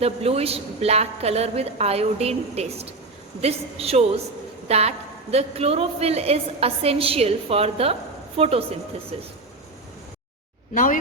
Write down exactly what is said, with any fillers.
the bluish black color with iodine taste. This shows that the chlorophyll is essential for the photosynthesis. Now you